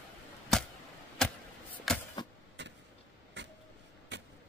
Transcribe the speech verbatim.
(no speech)